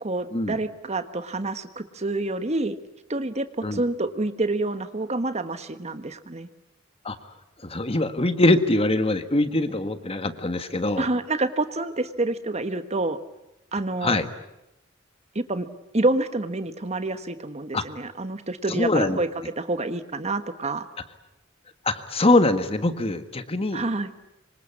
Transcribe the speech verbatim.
こう、誰うん。かと話す苦痛より、一人でポうん。ツンと浮いてるような方がまだマシなんですかね？あ、その今浮いてるって言われるまで、浮いてると思ってなかったんですけど。あはなんかポツンってしてる人がいると、あのはい。やっぱ、いろんな人の目に留まりやすいと思うんですよね。あ、あの人一人だそうから声かけなんですね。た方がいいかなとか。あ、あ、そうなんですね。僕、逆にはい。